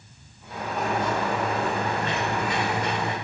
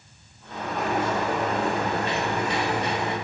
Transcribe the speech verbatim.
(no speech)